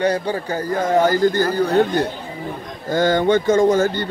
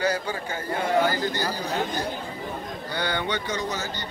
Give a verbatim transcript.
بركة يا عائلتي أيوة يرجع وكلوا ولا دي